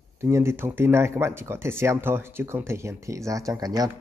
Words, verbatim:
Tuy nhiên thì thông tin này các bạn chỉ có thể xem thôi chứ không thể hiển thị ra trang cá nhân.